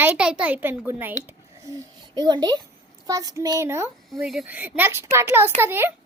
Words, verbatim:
Night అయితే అయిపోయింది. Good night. ఇగోండి ఫస్ట్ మెయిన్ వీడియో నెక్స్ట్ పార్ట్లో వస్తుంది.